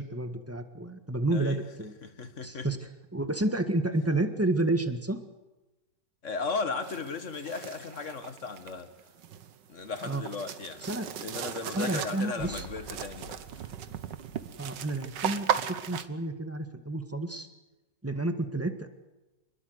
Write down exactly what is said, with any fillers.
التمرد بتاعك وانت مجنون بجد. بس بس انت اكيد انت انت لعبت ريفيليشن صح؟ اه لعبت ريفيليشن، دي اخر اخر حاجه انا وقفت عندها لحد دلوقتي يعني، لان انا زي ما قلت لك لما كبرت تاني. اه انا لعبتها شفت شويه كده عارف في الاول خالص، لان انا كنت لعبت